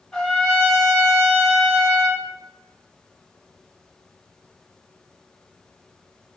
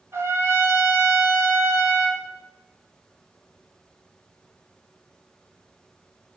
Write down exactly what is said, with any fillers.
(no speech)